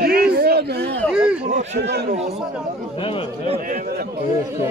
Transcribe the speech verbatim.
Isso! Isso!